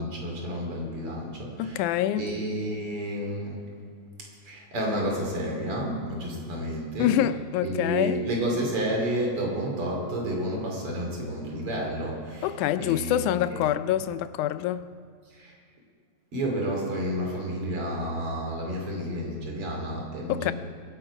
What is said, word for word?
c'era un bel bilancio. Ok. E è una cosa seria, giustamente. Ok. E le cose serie dopo un tot devono passare a un secondo livello. Ok, giusto, sono d'accordo, sono d'accordo. Io però sto in una famiglia, la mia famiglia è nigeriana. Ok.